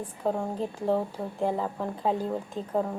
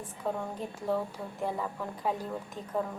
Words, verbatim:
करून घेतलं होतं त्याला आपण खालीवरती करून